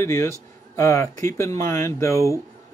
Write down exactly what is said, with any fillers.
It is. Uh, keep in mind, though,